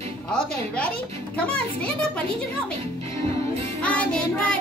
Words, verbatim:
Okay, ready? Come on, stand up. I need you to help me. I'm in right.